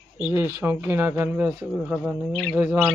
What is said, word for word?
ये शौकीन आखन में ऐसे कोई खबर नहीं है। रिजवान